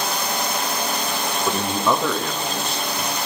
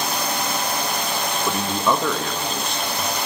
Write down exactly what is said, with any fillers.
But in the other animals,